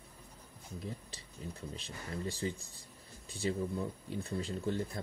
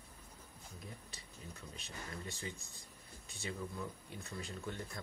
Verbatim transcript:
get information हामीले switch खिचेको information कसले थाहा